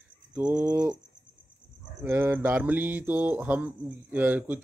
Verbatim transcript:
तो नॉर्मली तो हम कोई